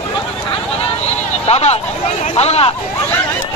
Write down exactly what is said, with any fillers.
老板，好不好？